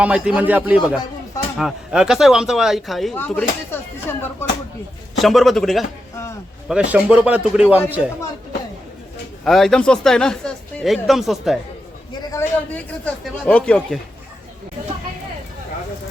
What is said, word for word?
माहिती म्हणजे आपली बघा. हां कसं आहे आमचा खाई तुकडी शंभर रुपये तुकडी का बघा. शंभर रुपयाला तुकडी वामची आहे. एकदम स्वस्त आहे ना एकदम स्वस्त आहे. Okay okay